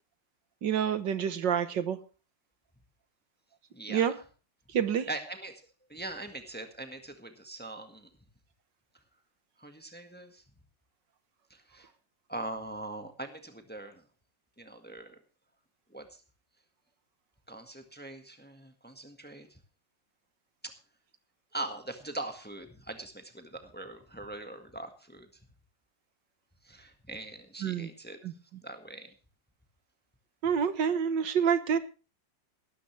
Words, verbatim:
you know, than just dry kibble. You Yeah, know, kibble. I, I mix. Yeah, I mix it. I mix it with some. How do you say this? Uh, I mix it with their, you know, their what's concentrate, uh, concentrate. Oh, the, the dog food. I just mix it with the dog, her her regular dog food, and she Mm. ate it that way. Oh, okay. I know she liked it.